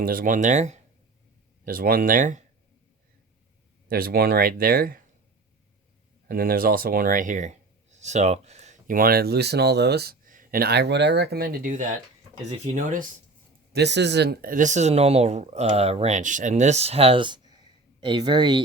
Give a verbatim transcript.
And there's one there. There's one there. There's one right there. And then there's also one right here. So you want to loosen all those. And I what I recommend to do that is, if you notice, this is an this is a normal uh, wrench, and this has a very